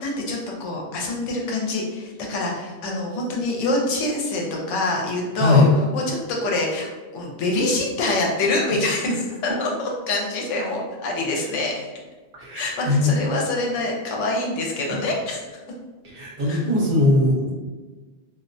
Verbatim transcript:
なんでちょっとこう遊んでる感じ。だから、あの、本当に幼稚園生とか言うと、はい。もうちょっとこれ、ベビーシッターやってるみたいなあの感じでもありですね。まあ、それはそれで可愛いんですけどね。あ、でもその